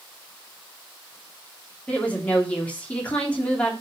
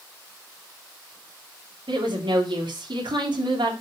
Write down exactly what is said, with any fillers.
But it was of no use. He declined to move out